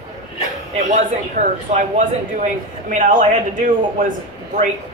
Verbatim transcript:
It wasn't curved, so I wasn't doing, I mean, all I had to do was brake